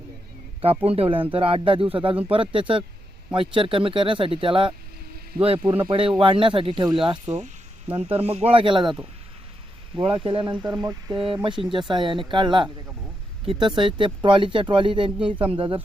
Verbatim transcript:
कापून ठेवल्यानंतर आठ दहा दिवसात अजून परत त्याचं मॉइश्चर कमी करण्यासाठी त्याला जो आहे पूर्णपणे वाढण्यासाठी ठेवलेला असतो. नंतर मग गोळा केला जातो. गोळा केल्यानंतर मग ते मशीनच्या सहाय्याने काढला की तसंच ते ट्रॉलीच्या ट्रॉली त्यांनी समजा जर